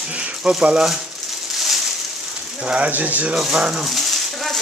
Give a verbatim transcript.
Opala. Trageți, Girovanu.